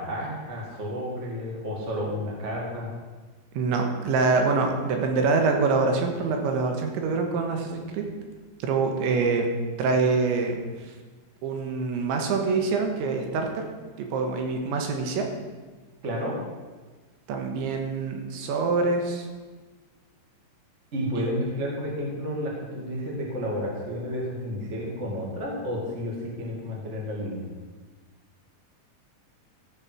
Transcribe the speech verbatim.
paja, sobre o solo una carta? No, la, bueno, dependerá de la colaboración por la colaboración que tuvieron con Assassin's Creed, pero eh, trae un mazo que hicieron, que es starter, tipo ini- mazo inicial, Claro. también sobres ¿Y puedes y mezclar, por ejemplo, las que tú dices de colaboraciones de esos iniciales con otras? ¿O sí o sí tienes que mantener la línea?